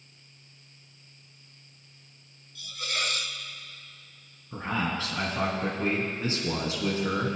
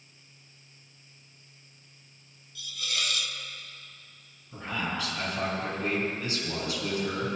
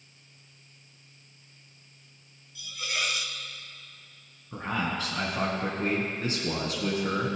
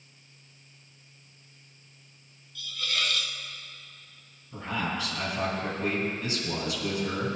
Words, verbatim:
Perhaps, I thought quickly, this was, with her,